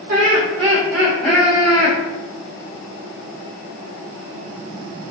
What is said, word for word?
(no speech)